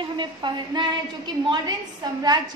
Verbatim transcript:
हमें पढ़ना है जो कि मॉडर्न साम्राज्य